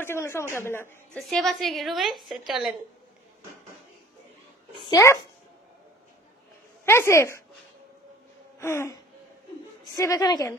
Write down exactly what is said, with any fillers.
কোনো সমস্যা হবে না। তো সেফ আছে রুমে, চলেন। সেফ হ্যাঁ সেফ সেফ এখানে কেন?